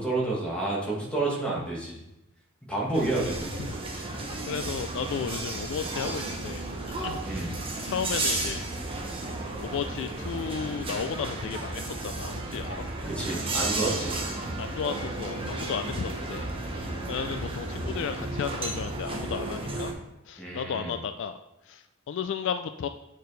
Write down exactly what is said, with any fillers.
떨어져서 아 점수 떨어지면 안 되지. 반복해야 돼. 그래서 나도 요즘 오버워치 하고 있는데 음. 처음에는 이제 오버워치 투 나오고 나서 되게 망했었잖아. 그치. 안 좋았지. 안 좋았어서 아무도 안 했었는데 나는 보통 친구들이랑 같이 하는 걸 좋아하는데 아무도 안 하니까 음. 나도 안 하다가 어느 순간부터